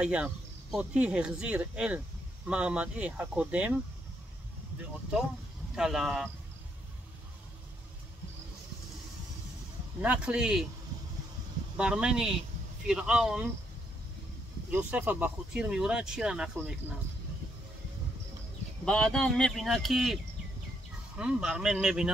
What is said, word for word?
היה אותי החזיר אל מעמדי הקודם ואותו תלה. נקלי ברמני פירעון יוסף הבחותיר מיורד שיר הנקל מקנב. בעדן מבינה כי ברמן מבינה